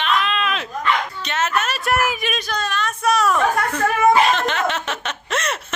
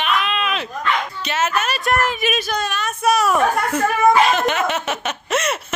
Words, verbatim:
آه گردن چرا اینجوری شده نسا